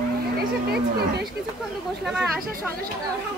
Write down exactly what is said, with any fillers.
এসে বেশ বেশ কিছুক্ষণ বসলাম আর আসার সঙ্গে সঙ্গে